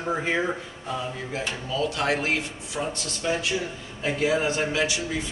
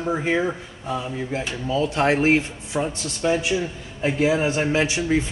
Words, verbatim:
Here um, you've got your multi-leaf front suspension. Again, as I mentioned before,